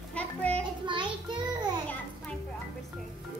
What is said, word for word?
Pepper. It's my turn. Yeah, it's my for officer.